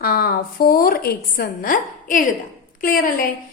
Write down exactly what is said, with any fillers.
ആ four X എന്ന് എഴുതാം. ക്ലിയർ അല്ലേ?